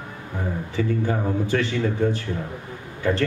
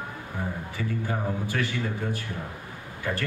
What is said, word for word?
嗯，听听看我们最新的歌曲了，感觉。